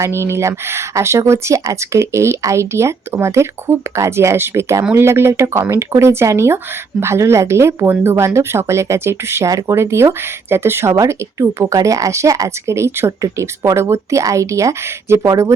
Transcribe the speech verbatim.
বানিয়ে নিলাম। আশা করছি আজকের এই আইডিয়া তোমাদের খুব কাজে আসবে। কেমন লাগলো একটা কমেন্ট করে জানিও। ভালো লাগলে বন্ধু বান্ধব সকলের কাছে একটু শেয়ার করে দিও, যাতে সবার একটু উপকারে আসে আজকের এই ছোট্ট টিপস। পরবর্তী আইডিয়া যে পরবর্তী